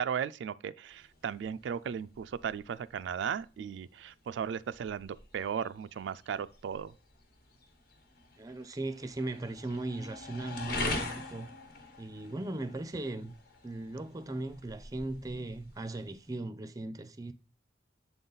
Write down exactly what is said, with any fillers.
caro a él, sino que también creo que le impuso tarifas a Canadá y pues ahora le está saliendo peor, mucho más caro todo. Claro, sí, es que sí me pareció muy irracional, muy lógico. Y bueno, me parece loco también que la gente haya elegido un presidente así